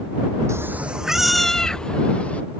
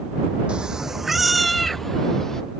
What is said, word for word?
(no speech)